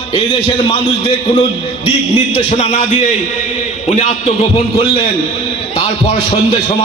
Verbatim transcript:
এই দেশের মানুষদের কোনো দিক নির্দেশনা না দিয়ে উনি আত্মগোপন করলেন। তারপর সন্ধ্যে সময়